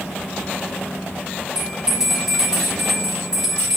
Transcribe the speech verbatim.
(no speech)